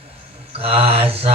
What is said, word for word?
Casa.